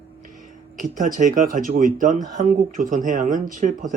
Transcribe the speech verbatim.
기타 제가 가지고 있던 한국조선해양은 칠 퍼센트